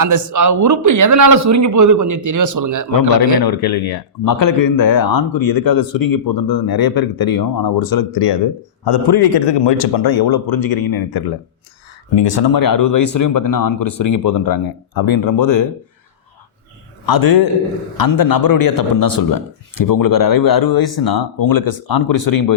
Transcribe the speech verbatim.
அந்த உறுப்பு எதனால சுருங்கி போகுது கொஞ்சம் தெளிவாக சொல்லுங்க. ரொம்ப அருமையான ஒரு கேள்விங்க. மக்களுக்கு இந்த ஆண்குறி எதுக்காக சுருங்கி போகுதுன்றது நிறைய பேருக்கு தெரியும், ஆனால் ஒரு சிலருக்கு தெரியாது. அதை புரி வைக்கிறதுக்கு முயற்சி பண்ணுறேன். எவ்வளோ புரிஞ்சுக்கிறீங்கன்னு எனக்கு தெரியல. நீங்கள் சொன்ன மாதிரி அறுபது வயசுலையும் பார்த்தீங்கன்னா ஆண்குறி சுருங்கி போகுதுன்றாங்க. அப்படின்றபோது அது அந்த நபருடைய தப்புன்னு தான் சொல்லுவேன். இப்போ உங்களுக்கு ஒரு அறுபது அறுபது வயசுனா உங்களுக்கு ஆண்குறி சுருங்கி போய்